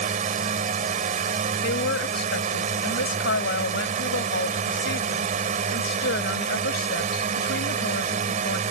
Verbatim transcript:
They were expected, and Miss Carlyle went through the hall to see them, and stood on the upper steps between the doors of the